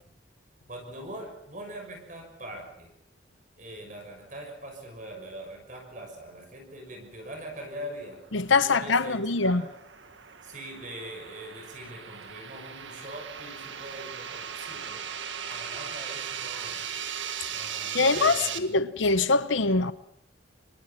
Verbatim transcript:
Cuando vos, vos le restás parque, eh, le restás espacios verdes, le restás plaza, a la gente le empeorás la calidad de vida. Le está ¿Cómo sacando decís? vida. Si le eh, decís, le construimos un shopping súper reconocido, a la larga eso no, Y no, no además, da. siento que el shopping